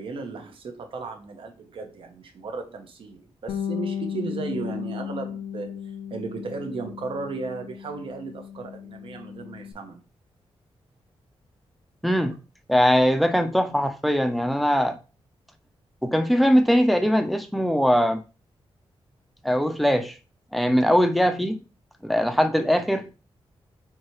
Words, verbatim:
اللي حسيتها طالعه من القلب بجد، يعني مش مجرد تمثيل، بس مش كتير زيه. يعني اغلب اللي بيتعرض يا مكرر يا بيحاول يقلد افكار اجنبيه من غير ما يفهمها. امم يعني ده كان تحفة حرفيا. يعني انا وكان في فيلم تاني تقريبا اسمه آه، آه، وفلاش. يعني من اول دقيقة فيه ل- لحد الاخر